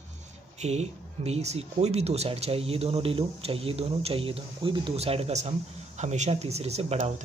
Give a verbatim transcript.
A B C, कोई भी दो साइड, चाहे ये दोनों ले लो, चाहे ये दोनों, चाहे ये दोनों, कोई भी दो साइड का सम हमेशा तीसरे से बड़ा होता है।